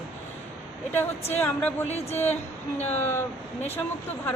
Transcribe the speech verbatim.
এটা হচ্ছে আমরা বলি যে নেশামুক্ত ভারত